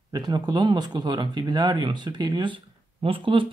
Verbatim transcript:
Retinoculum musculorum fibularium superius, musculus